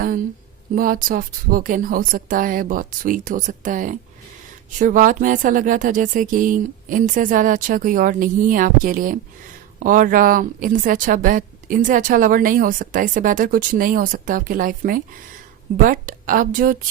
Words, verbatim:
बहुत soft spoken हो सकता है, बहुत स्वीट हो सकता है। शुरुआत में ऐसा लग रहा था जैसे कि इनसे ज़्यादा अच्छा कोई और नहीं है आपके लिए, और इनसे अच्छा बेहतर इनसे अच्छा लवर नहीं हो सकता, इससे बेहतर कुछ नहीं हो सकता आपकी लाइफ में। बट अब जो